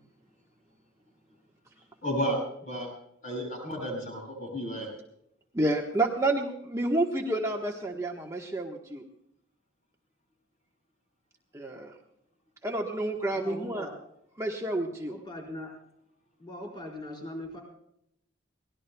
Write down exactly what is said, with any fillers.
Oba, but I accommodate some of you. Yeah, not me one video now, Messenger, I'm going to share with you. Yeah, and I don't know grab me who I share with you. Opa, Opa, Opa,